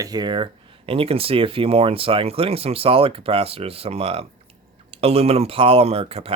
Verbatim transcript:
here. And you can see a few more inside, including some solid capacitors, some uh, aluminum polymer capacitors.